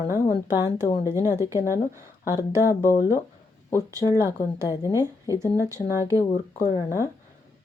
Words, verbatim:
ಒಂದು ಪ್ಯಾನ್ ತೊಗೊಂಡಿದ್ದೀನಿ, ಅದಕ್ಕೆ ನಾನು ಅರ್ಧ ಬೌಲು ಹುಚ್ಚೆಳ್ಳು ಹಾಕೊತಾ ಇದ್ದೀನಿ. ಇದನ್ನು ಚೆನ್ನಾಗಿ ಹುರ್ಕೊಳ್ಳೋಣ.